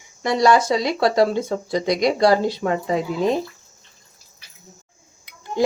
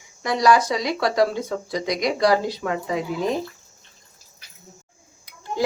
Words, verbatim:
ನಾನು ಲಾಸ್ಟಲ್ಲಿ ಕೊತ್ತಂಬರಿ ಸೊಪ್ಪು ಜೊತೆಗೆ ಗಾರ್ನಿಷ್ ಮಾಡ್ತಾ ಇದ್ದೀನಿ.